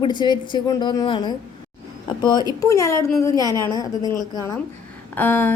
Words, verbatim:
പിടിച്ച് വെച്ച് കൊണ്ടുവന്നതാണ്. അപ്പോൾ ഇപ്പോൾ ഊഞ്ഞാലാടുന്നത് ഞാനാണ്, അത് നിങ്ങൾക്ക് കാണാം.